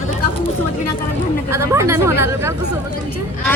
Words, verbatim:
आता काकू सोबत विनाकारण भांडण आता भांडण होणार काकू सोबत तुमच्या